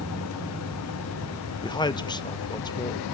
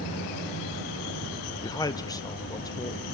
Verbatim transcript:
He hides himself once more.